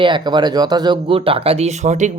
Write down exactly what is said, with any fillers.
একেবারে যথাযোগ্য টাকা দিয়ে সঠিক